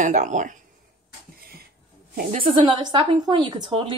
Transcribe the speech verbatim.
stand out more. Okay, this is another stopping point. You could totally